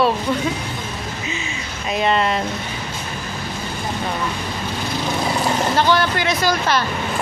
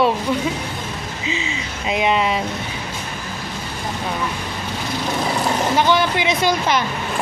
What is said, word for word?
Ayan. Ah. Nakuha na po yung resulta.